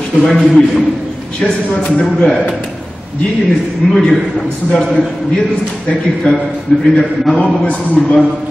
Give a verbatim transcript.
чтобы они были. Сейчас ситуация другая. Деятельность многих государственных ведомств, таких как, например, налоговая служба,